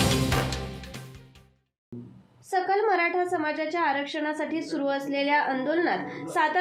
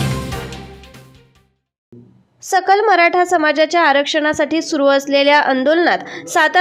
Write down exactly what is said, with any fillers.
सकल मराठा समाजाच्या आरक्षणासाठी सुरू असलेल्या आंदोलनात सातारा